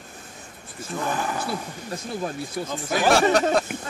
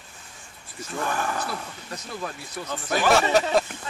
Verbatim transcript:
That's not, that's not what we saw in the